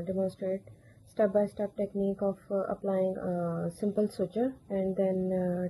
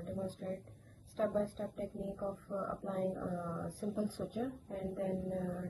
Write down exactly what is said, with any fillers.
demonstrate step by step technique of uh, applying a simple suture and then uh,